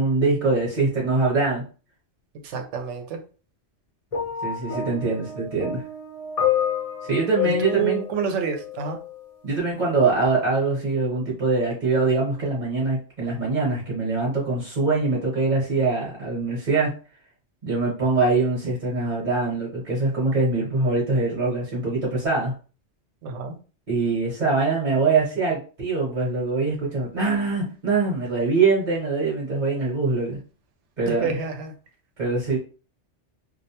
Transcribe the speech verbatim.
un disco de System of a Down. Exactamente. Sí, sí, sí te entiendo, sí te entiendo. Sí, yo también, yo también, ¿Cómo lo harías? Ajá. yo también cuando ha- hago así algún tipo de actividad, o digamos que en la mañana, en las mañanas que me levanto con sueño y me toca ir así a, a la universidad, yo me pongo ahí un System of a Down, loco, que eso es como que de mis grupos favoritos del rock, así un poquito pesado. Ajá. Y esa vaina me voy así activo, pues lo que voy escuchando, nada, nada, me revienten, me revienten mientras voy en el bus, loco. Pero, pero sí.